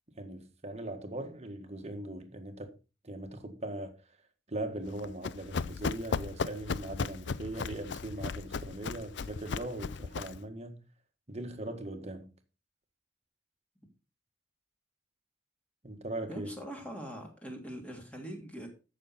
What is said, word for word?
يعني في عين الاعتبار الجزئين دول، إن أنت يا إما تاخد بقى بلاب اللي هو المعادلة الإنجليزية، يا سالب المعادلة الأمريكية، يا إم سي المعادلة الأسترالية، وحاجات اللي هو وتروح على ألمانيا. دي الخيارات اللي قدامك. أنت رأيك هي إيه؟ بصراحة ال- ال- الخليج